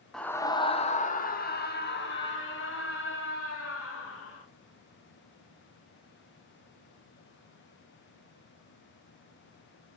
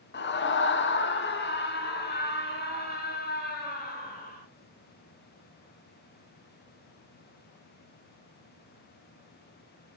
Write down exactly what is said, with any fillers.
(no speech)